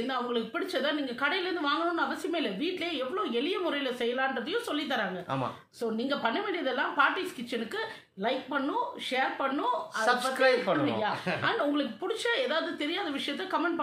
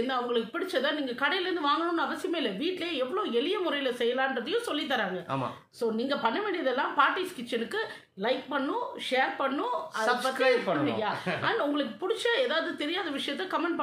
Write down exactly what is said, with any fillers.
அவங்களுக்கு பிடிச்சதா நீங்க கடையில இருந்து வாங்கணும்னு அவசியமே இல்லை, வீட்லயே எவ்வளவு எளிய முறையில செய்யலான்றதையும் சொல்லி தராங்க. ஆமா. சோ நீங்க பண்ண வேண்டியதெல்லாம் பார்ட்டிஸ் கிச்சனுக்கு லைக் பண்ணும், ஷேர் பண்ணும், சப்ஸ்கிரைப் பண்ணுங்க. அண்ட் உங்களுக்கு பிடிச்ச ஏதாவது தெரியாத விஷயத்தை கமெண்ட்